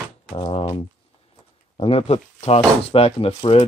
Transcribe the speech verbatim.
Um, I'm going to put toss this back in the fridge.